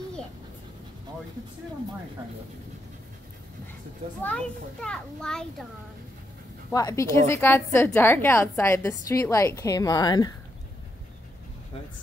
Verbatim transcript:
see it. Oh, you can see it on mine, kind of. It doesn't Why is like... that light on? Why? Because well, it got so dark outside. The street light came on. That's